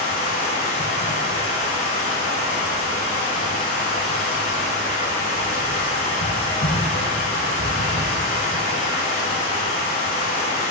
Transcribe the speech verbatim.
(no speech)